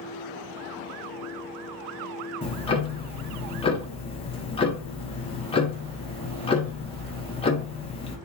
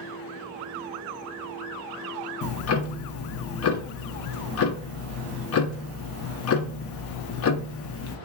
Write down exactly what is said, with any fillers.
(no speech)